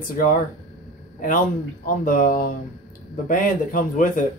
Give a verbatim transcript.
cigar, and on on the the band that comes with it,